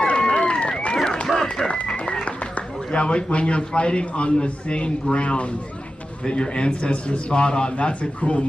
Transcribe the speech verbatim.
Yeah, when you're fighting on the same ground that your ancestors fought on, that's a cool